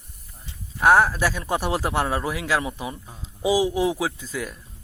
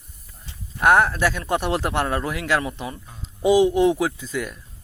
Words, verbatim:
দেখেন কথা বলতে পারে না, রোহিঙ্গার মতন ও ও করতেছে।